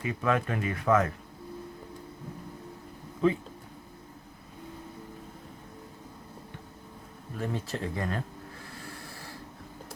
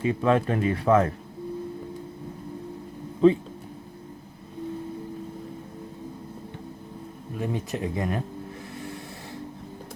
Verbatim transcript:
Reply twenty-five. Ui. Let me check again. Eh?